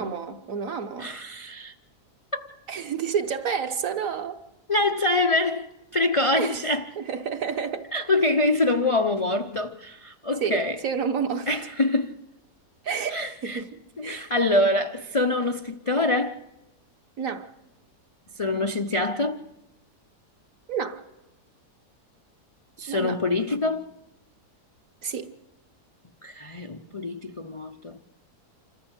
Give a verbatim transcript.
Uomo, un uomo. Ti sei già persa, no? L'Alzheimer precoce. Ok, quindi sono un uomo morto. Ok. Sì, sei un uomo morto. Allora, sono uno scrittore? No, Sono uno scienziato? no, no, Sono un no. politico? Sì, Ok, un politico morto.